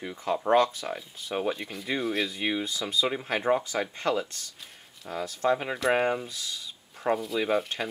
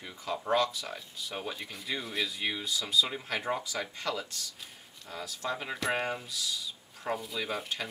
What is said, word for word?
to copper oxide. So what you can do is use some sodium hydroxide pellets. Uh, it's five hundred grams, probably about ten